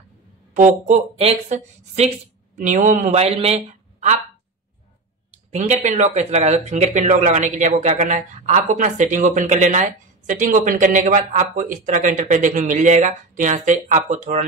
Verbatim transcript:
Poco x six new mobile में आप fingerprint lock कैसे लगा दो। फिंगरप्रिंट लॉक लगाने के लिए आपको क्या करना है, आपको अपना सेटिंग ओपन कर लेना है। सेटिंग ओपन करने के बाद आपको इस तरह का इंटरफेस देखने को मिल जाएगा। तो यहाँ से आपको थोड़ा